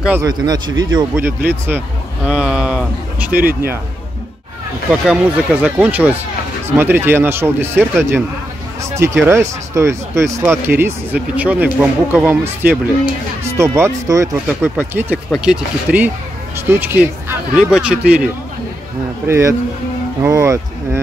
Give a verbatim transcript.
Показывает, иначе видео будет длиться э, четыре дня. Пока музыка закончилась, смотрите, я нашел десерт один. Стики райс, то есть, то есть сладкий рис, запеченный в бамбуковом стебле. сто бат стоит вот такой пакетик. В пакетике три штучки, либо четыре. Привет. Вот.